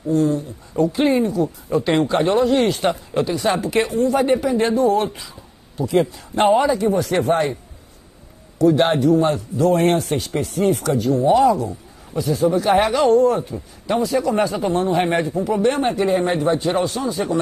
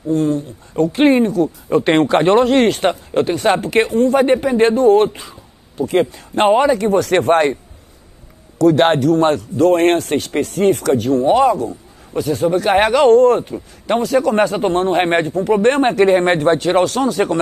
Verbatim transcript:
um, o clínico, eu tenho o cardiologista, eu tenho, sabe, porque um vai depender do outro. Porque na hora que você vai cuidar de uma doença específica de um órgão, você sobrecarrega outro. Então você começa tomando um remédio para um problema, aquele remédio vai tirar o sono, você começa